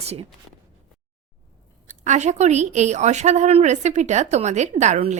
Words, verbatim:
দেখাচ্ছি। আশা করি এই অসাধারণ রেসিপিটা তোমাদের দারুণ লেগেছে।